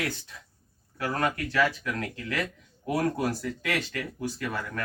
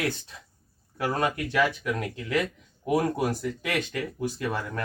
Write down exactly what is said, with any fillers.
test corona की जांच करने के लिए कौन कौन से टेस्ट है उसके बारे में